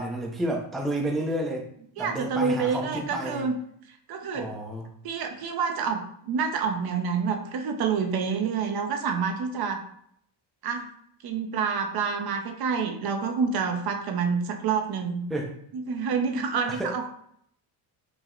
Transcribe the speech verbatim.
นั่นเลยพี่แบบตะลุยไปเรื่อยๆเลยอยากจะตะลุยไปเรื่อยๆก็คือก็คือพี่พี่ว่าจะออกน่าจะออกแนวนั้นแบบก็คือตะลุยไปเรื่อยๆแล้วก็สามารถที่จะอ่ะกินปลาปลามาใกล้ๆเราก็คงจะฟัดกับมันสักรอบหนึ่งนี่คือเฮ้ยนี่ก็เออนี่ก็ออก